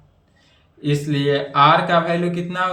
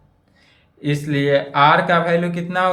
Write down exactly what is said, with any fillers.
इसलिए R का value कितना